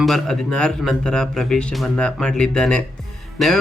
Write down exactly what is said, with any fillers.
November ಹದಿನಾರರ ನಂತರ ಪ್ರವೇಶವನ್ನ ಮಾಡಲಿದ್ದಾನೆ.